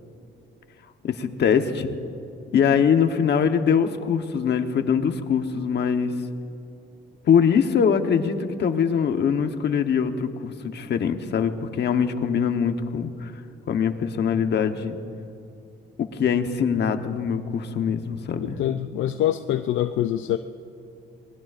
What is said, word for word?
esse teste. E aí, no final, ele deu os cursos, né? Ele foi dando os cursos, mas por isso eu acredito que talvez eu, eu não escolheria outro curso diferente, sabe? Porque realmente combina muito com, com a minha personalidade, o que é ensinado no meu curso mesmo, sabe? Entendo. Mas qual aspecto da coisa você